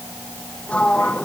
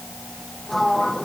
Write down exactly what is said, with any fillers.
(no speech)